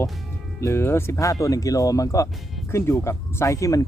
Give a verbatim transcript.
หรือสิบห้าตัวหนึ่งกิโลมันก็ขึ้นอยู่กับไซส์ที่มัน